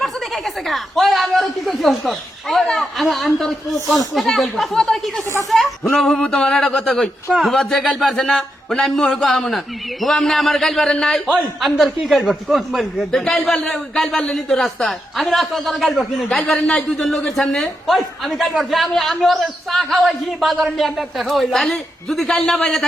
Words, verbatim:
পারছ দেখে গেছে গা ওই আমি আর কি কইছি হস্ত ওই আমি আমি তোর কোন কোন গাল করছি ফুয়া তোর কি কইছে কাছে শুনো বাবু তোমার একটা কথা কই ফুয়া যে গাল পারছে না ওনা আমি মোহ কহাম না ফুয়া আমনে আমার গাল পারেন নাই ওই আমি তোর কি গাল পারছি কোন মার গাল পারলে গাল পারলে নি তো রাস্তায় আমি রাস্তায় তোর গাল পারছি না গাল পারেন নাই দুজন লোকের সামনে ওই আমি গাল পারছি আমি আমি ওর চা খাওয়াইছি বাজারে নিয়ে আমি একটা খাওয়াইলাম তাহলে যদি গাল না বাইরে